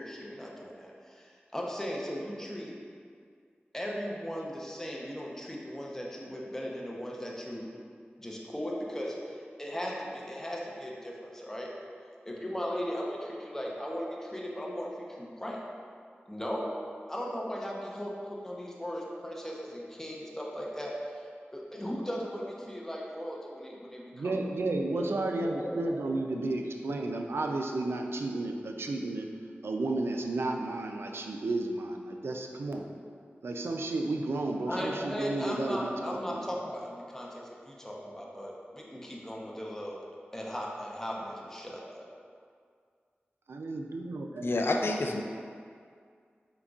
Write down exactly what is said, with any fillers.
Christian, we're not doing that. I'm saying, so you treat everyone the same. You don't treat the ones that you with better than the ones that you just cool with, because it has to be it has to be a difference, all right? If you're my lady, I'm gonna treat you like I want to be treated, but I'm gonna treat you right. No, I don't know why y'all be hooked hooked on these words, princesses and king and stuff like that. Uh, Who doesn't want to be treated like royalty when they when they become? Jay, Jay, what's already understood don't need to be explained. I'm obviously not cheating and uh, treating a, a woman that's not mine like she is mine. Like that's come on. Like some shit we grown, bro. Some I, shit I don't even I'm gotta not be I'm talked not about. talking about in the context of you talking about, but we can keep going with the little ad hoc ad hominem and shit like that. I didn't do no ad Yeah, I think it's